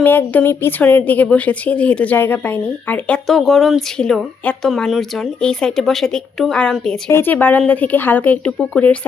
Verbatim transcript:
আমি একদমই পিছনের দিকে বসেছি যেহেতু জায়গা পাইনি, আর এত গরম ছিল, এত মানুষজন, এই সাইডে বসাতে একটু আরাম পেয়েছি। এই যে বারান্দা থেকে হালকা একটু পুকুরের